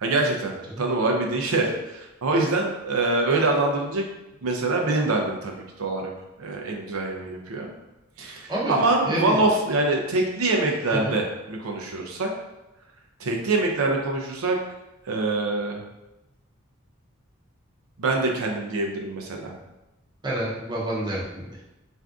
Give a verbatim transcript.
Ha gerçekten tanım olarak bildiğin şey. O yüzden e, öyle adlandırılacak mesela benim de annem tabii ki doğal olarak e, en güzel yemeği yapıyor. Abi, ama yani... one of yani tekli yemeklerde mi konuşuyorsak, tekli yemeklerde konuşursak e, ben de kendim diyebilirim mesela. Ben baban derdim.